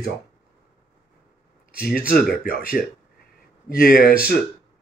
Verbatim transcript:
一种极致的表现，也是